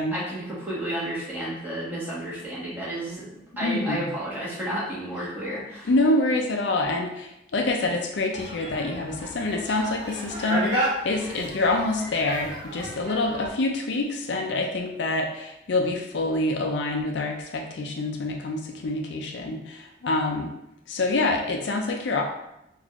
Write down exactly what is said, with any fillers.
I can completely understand the misunderstanding. That is I I Mhm. apologize for not being more clear. No worries at all, and like I said, it's great to hear that you have a system, and it sounds like the system is is you're almost there. Just a little a few tweaks, and I think that you'll be fully aligned with our expectations when it comes to communication. Um, so yeah, it sounds like you're